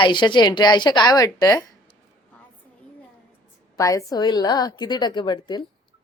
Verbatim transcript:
आयशाची entry. Ayesha काय वाटतंय? Pass होईल ना? किती टक्के पडतील?